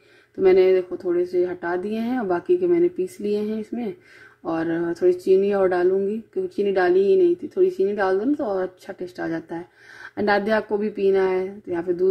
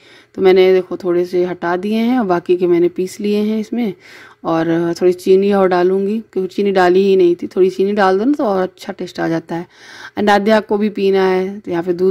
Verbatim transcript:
तो मैंने देखो थोड़े से हटा दिए हैं और बाकी के मैंने पीस लिए हैं इसमें। और थोड़ी चीनी और डालूंगी क्योंकि चीनी डाली ही नहीं थी, थोड़ी चीनी डाल दो ना तो और अच्छा टेस्ट आ जाता है। नादिया को भी पीना है या फिर दूध